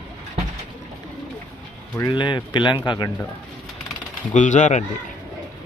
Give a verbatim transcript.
ಒಳ್ಳೆ ಪಿಲಂಕ ಗಂಡು ಗುಲ್ಜಾರಲ್ಲಿ